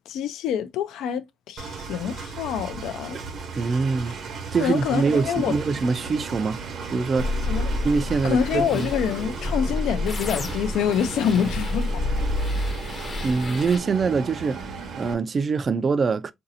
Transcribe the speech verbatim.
机械都还挺好的。嗯，就是你可能可能是没有什因为我没有什么需求吗？比如说，可能因为现在的可能是因为我这个人创新点就比较低，所以我就想不出来。嗯，因为现在的就是，呃，其实很多的科